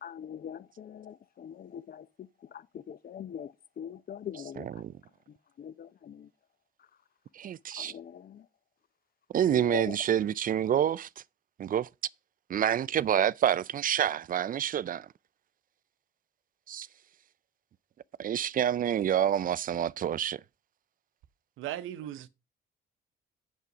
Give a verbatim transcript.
عملیات شما دیده هستید تو اپلیکیشن نکستور داریم همه دارن میدی مهدی شلبی چی میگفت؟ میگفت من که باید براتون شهروند میشدم. هیچکی هم نمیگه آقا ماسه ما ترشه. ولی روز